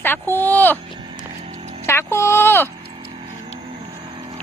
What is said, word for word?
สาคูสาคู